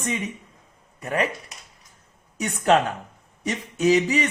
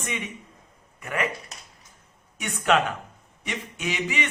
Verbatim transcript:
C D. Correct? इसका नाम. If A B